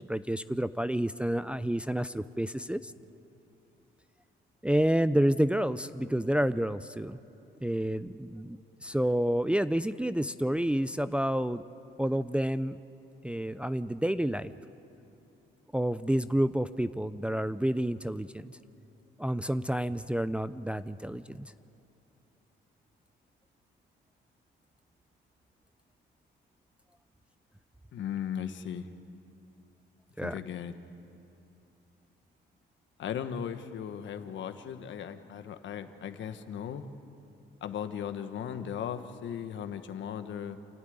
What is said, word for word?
Francesco Tropali, he's an, uh, he's an astrophysicist. And there's the girls, because there are girls too. Uh, so yeah, basically the story is about all of them, uh, I mean the daily life of this group of people that are really intelligent. Um, sometimes they're not that intelligent. Mm, I see. I think Yeah. I get it. I don't know if you have watched it. I I I, don't, I, I guess no. About the others one, The Office, How I Met Your Mother,